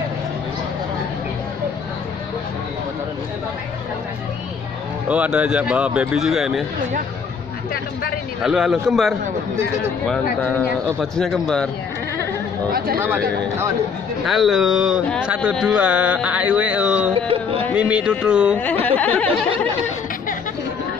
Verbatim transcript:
Oh, ada aja bawa baby juga ini. Ada kembar ini. Halo, halo kembar. Mantap. Oh, bajunya kembar. Oke. Halo, satu dua A I W O Mimi Tutu.